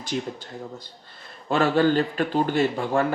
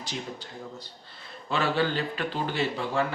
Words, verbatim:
जी बच्चा बस। और अगर लिफ्ट टूट गई, भगवान